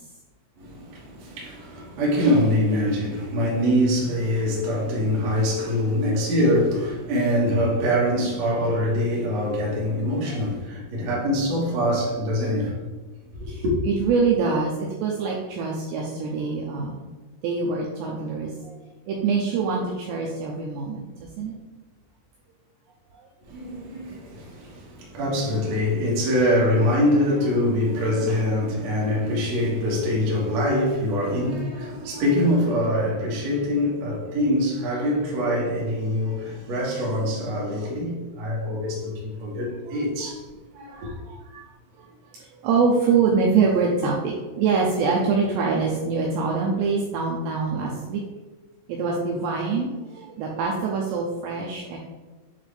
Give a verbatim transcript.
I can only imagine. My niece is starting high school next year, and her parents are already uh, getting emotional. It happens so fast, doesn't it? It really does. It feels like just yesterday. Uh, they were toddlers. It makes you want to cherish every moment, doesn't it? Absolutely. It's a reminder to be present and appreciate the stage of life you are in. Speaking of uh, appreciating uh, things, have you tried any new restaurants uh, lately? I'm always looking for good eats. Oh, food, my favorite topic. Yes, we actually tried this new Italian place downtown last week. It was divine. The pasta was so fresh